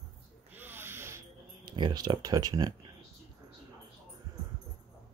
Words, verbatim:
I gotta stop touching it.